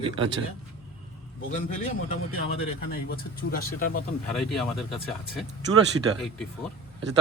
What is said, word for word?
আচ্ছা, বোগেনভেলিয়া মোটামুটি আমাদের এখানে এই বছর চুরাশিটার মতন ভ্যারাইটি আমাদের কাছে আছে। চুরাশিটা? Eighty four.